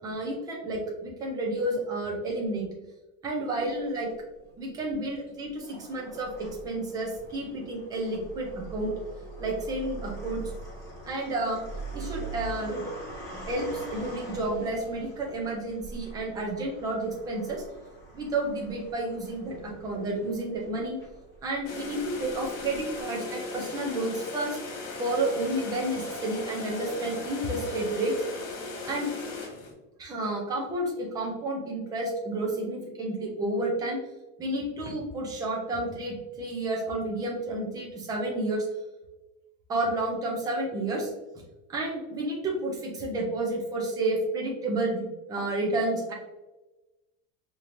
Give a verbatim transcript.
uh, you can like we can reduce or eliminate. And while like we can build three to six months of expenses, keep it in a liquid account like saving accounts. And uh, it should uh, helps during jobless, medical emergency, and urgent large expenses without debate by using that account, that using that money. And we need to pay off credit cards and personal loans first, borrow only when necessary, and understand interest rate rates. And uh, compounds a compound interest grows significantly over time. We need to put short term three three years or medium term three to seven years or long term seven years. And we need to put fixed deposit for safe predictable uh, returns.